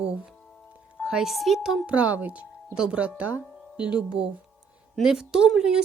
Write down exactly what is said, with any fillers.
Хай світом править доброта і любов. Не втомлююсь